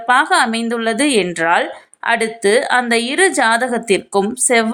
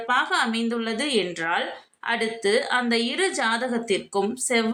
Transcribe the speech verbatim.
பாக அமைந்துள்ளது என்றால் அடுத்து அந்த இரு ஜாதகத்திற்கும் செவ்வாய்